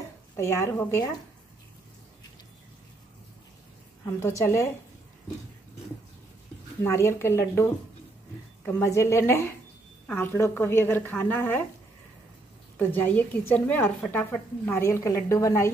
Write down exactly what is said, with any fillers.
तैयार हो गया। हम तो चले नारियल के लड्डू का मज़े लेने। आप लोग को भी अगर खाना है तो जाइए किचन में और फटाफट नारियल के लड्डू बनाइए।